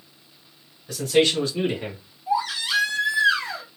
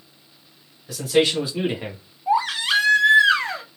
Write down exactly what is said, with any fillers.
The sensation was new to him.